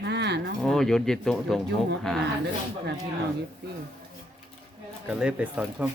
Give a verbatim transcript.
ห้าเนาะโอ้ยศยึดโต๊ะตรงหกหาเด้อค่ะพี่น้องยิปซี่ก็เลยไปสอนความ